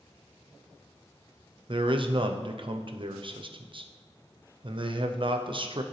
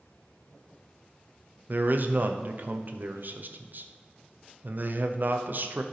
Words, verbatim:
There is none to come to their assistance, and they have not the strength